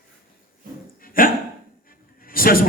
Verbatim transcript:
Eh? Says